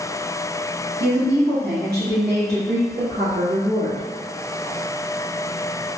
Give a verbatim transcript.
Use a depot pin and should be made to reap the proper reward.